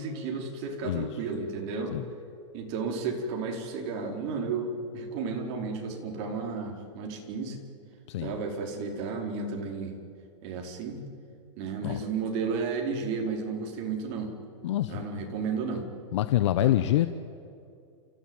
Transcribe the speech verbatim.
quilos pra você ficar Isso. tranquilo, entendeu? Sim. Então você fica mais sossegado. Mano, eu recomendo realmente você comprar uma, uma de quinze, tá? Vai facilitar, a minha também é assim, né? Mas Nossa. o modelo é L G, mas eu não gostei muito não. Nossa. Tá? Não recomendo não. Máquina de lavar L G?